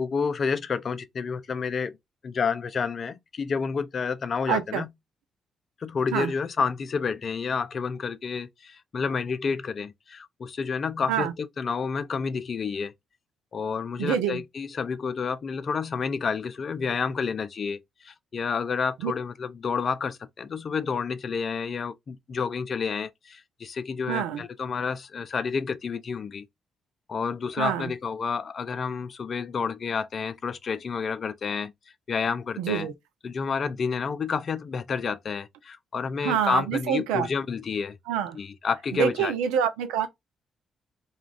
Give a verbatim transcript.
को सजेस्ट करता हूँ जितने भी मतलब मेरे जान-पहचान में हैं कि जब उनको ज़्यादा तनाव हो जाता है अच्छा। ना, तो थोड़ी देर हाँ, जो है शांति से बैठें या आँखें बंद करके मतलब मेडिटेट करें। उससे जो है ना काफ़ी हद हाँ। तक तनाव में कमी दिखी गई है। और मुझे जी, लगता है जी। कि सभी को जो है अपने लिए थोड़ा समय निकाल के सुबह व्यायाम कर लेना चाहिए। या अगर आप जी, थोड़े मतलब दौड़-भाग कर सकते हैं तो सुबह दौड़ने चले जाएँ या जॉगिंग चले जाएँ। जिससे कि जो है हाँ, पहले तो हमारा स शारीरिक गतिविधि होंगी और दूसरा आपने हाँ। देखा होगा अगर हम सुबह दौड़ के आते हैं, थोड़ा स्ट्रेचिंग वगैरह करते हैं, व्यायाम करते जी, हैं, जी। तो जो हमारा दिन है ना वो भी काफ़ी हद बेहतर जाता है और हमें हाँ, काम जी, करने की सही कहा। ऊर्जा मिलती है। हाँ, जी, आपके क्या देखिए विचार हैं? ये जो आपने कहा